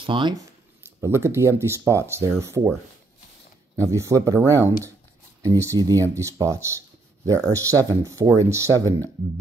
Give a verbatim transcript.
five. But look at the empty spots. There are four. Now if you flip it around and you see the empty spots, there are seven. Four and seven